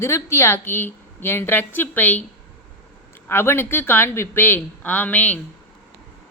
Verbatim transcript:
திருப்தியாக்கி என் இரட்சிப்பை அவனுக்கு காண்பிப்பேன். ஆமேன்.